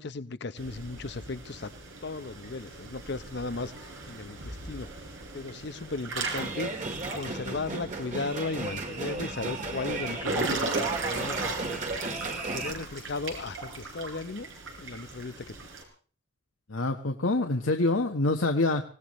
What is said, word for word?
muchas implicaciones y muchos efectos a todos los niveles. No creas que nada más en el intestino, pero sí es súper importante conservarla, cuidarla y mantenerla y saber cuál es la microbiota que se ve reflejado hasta tu estado de ánimo en la microbiota que tienes. Ah, ¿cómo? ¿En serio? No sabía.